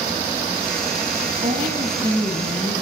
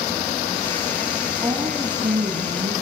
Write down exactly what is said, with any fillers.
Oh,